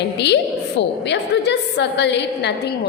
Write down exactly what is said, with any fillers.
twenty-four. We have to just circle it, nothing more.